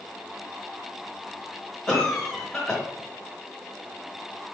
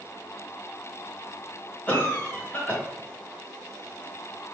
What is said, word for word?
(no speech)